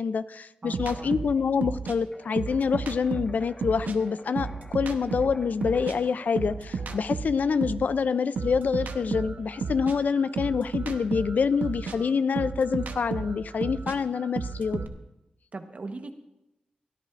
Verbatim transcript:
ده، مش موافقين طول ما هو مختلط، عايزينّي أروح gym بنات لوحده، بس أنا كل ما أدوّر مش بالاقي أي حاجة، باحس إن أنا مش باقدر أمارس رياضة غير في الgym، باحس إن هو ده المكان الوحيد اللي بيجبرني وبيخلّيني إن أنا ألتزم فعلًا، بيخلّيني فعلًا إن أنا أمارس رياضة. طب قولي لي